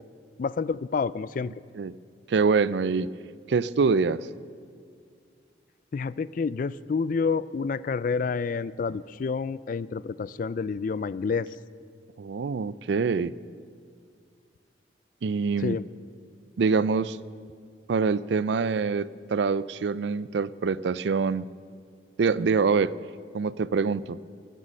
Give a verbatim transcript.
bastante ocupado, como siempre. Sí. Qué bueno. ¿Y qué estudias? Fíjate que yo estudio una carrera en traducción e interpretación del idioma inglés. Oh, ok. Y Sí, digamos, para el tema de traducción e interpretación, diga, diga, a ver, ¿cómo te pregunto?